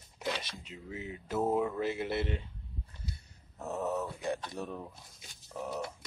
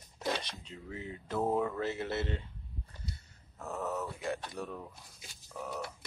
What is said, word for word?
passenger rear door regulator. Uh, we got the little uh,